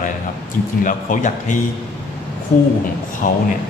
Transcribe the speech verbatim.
อะไรนะครับจริงๆแล้วเขาอยากให้คู่ของเขาเนี่ย